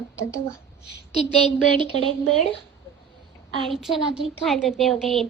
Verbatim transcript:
तिथे एक बेड इकडे एक बेड आणि चला आता खायला जाते वगैरे